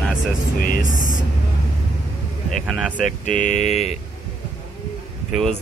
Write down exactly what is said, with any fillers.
আছে সুইচ, এখানে আছে একটি ফিউজ